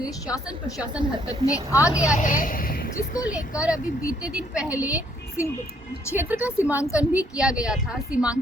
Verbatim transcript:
शासन प्रशासन हरकत में आ गया है, जिसको लेकर अभी बीते दिन पहले क्षेत्र का सीमांकन भी किया गया था। सीमांकन